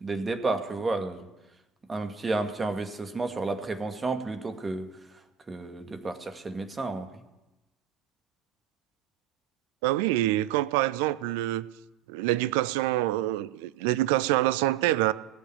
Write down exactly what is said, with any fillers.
dès le départ, tu vois. Un petit, un petit investissement sur la prévention plutôt que, que de partir chez le médecin, en vrai. Ah oui, et comme par exemple le- l'éducation, euh, l'éducation à la santé, ben,